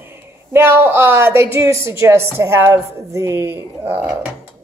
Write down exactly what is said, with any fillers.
Now, uh, they do suggest to have the uh,